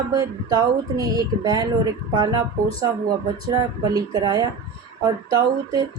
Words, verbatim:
अब दाऊद ने एक बैल और एक पाला पोसा हुआ बछड़ा बलि कराया और दाऊद